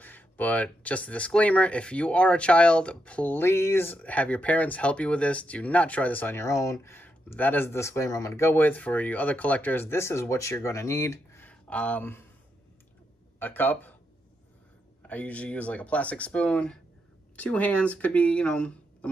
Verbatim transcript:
But just a disclaimer, if you are a child, please have your parents help you with this. Do not try this on your own. That is the disclaimer I'm going to go with. For you other collectors, this is what you're going to need. Um, a cup. I usually use like a plastic spoon. Two hands could be, you know,